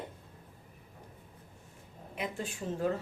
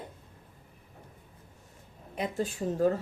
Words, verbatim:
এত সুন্দর